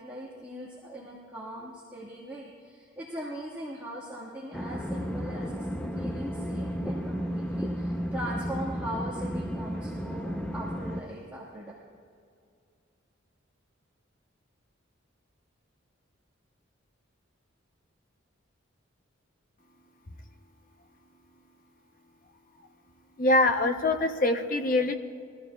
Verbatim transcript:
life feels in a calm, steady way. It's amazing how something as simple as feeling safe can completely transform how a city comes to after life, after the Yeah, also the safety really